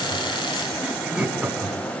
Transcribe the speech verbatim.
(no speech)